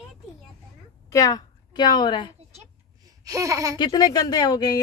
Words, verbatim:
क्या क्या हो रहा है? कितने गंदे हो गए